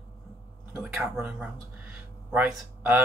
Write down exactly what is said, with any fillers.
Got the cat running around. Right. Um,